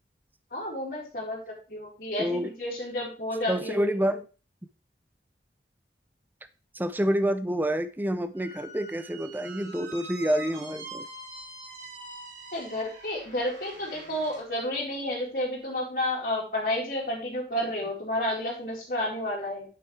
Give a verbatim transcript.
हाँ, वो मैं समझ सकती हूँ कि ऐसी तो सिचुएशन जब हो जाती सबसे है। बड़ी बात सबसे बड़ी बात वो है कि हम अपने घर पे कैसे बताएंगे दो दोषी आ गई हमारे पास। नहीं, घर पे घर पे तो देखो, जरूरी नहीं है। जैसे अभी तुम अपना अ, पढ़ाई जो कंटिन्यू कर रहे हो, तुम्हारा अगला सेमेस्टर आने वाला है,